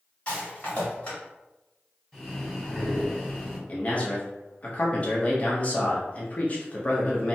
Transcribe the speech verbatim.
In Nazareth, a carpenter laid down the sod and preached the brotherhood of man.